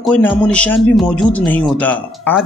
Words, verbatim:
कोई नामो निशान भी मौजूद नहीं होता। आज